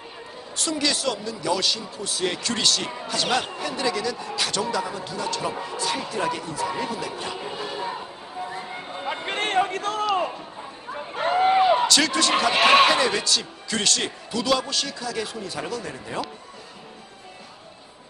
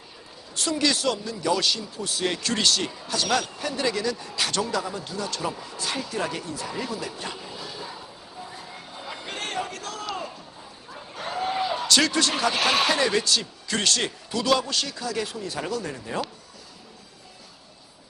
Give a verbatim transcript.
숨길 수 없는 여신 포스의 규리 씨. 하지만 팬들에게는 다정다감한 누나처럼 살뜰하게 인사를 건넵니다. 박근혜 여기도! 질투심 가득한 팬의 외침. 규리 씨 도도하고 시크하게 손인사를 건네는데요.